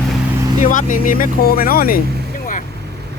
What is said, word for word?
ที่วัดนี่มีแมคโครไหมเนาะนี่จังหวะ